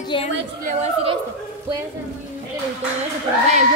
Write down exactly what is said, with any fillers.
Le voy a decir esto. Puede ser muy útil y todo eso, pero vaya,